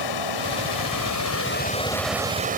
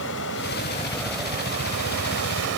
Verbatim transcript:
(no speech)